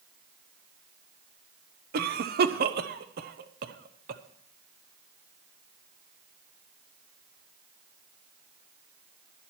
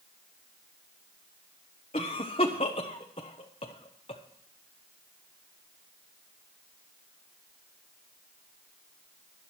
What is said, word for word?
(no speech)